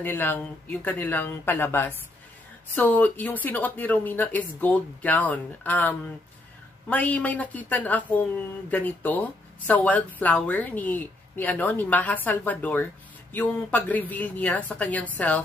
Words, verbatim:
kanilang, yung kanilang palabas. So, yung sinuot ni Romina is gold gown. Um, may may nakita na akong ganito sa Wildflower ni ni ano ni Maha Salvador, yung pag-reveal niya sa kanyang self